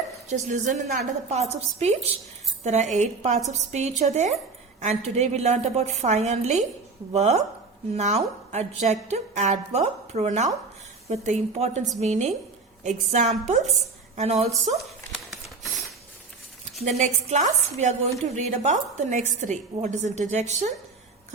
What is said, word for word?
Just listen under the parts of speech. There are eight parts of speech are there. And today we learned about five only. Verb, noun, adjective, adverb, pronoun with the importance, meaning, examples, and also in the next class we are going to read about the next three. What is interjection?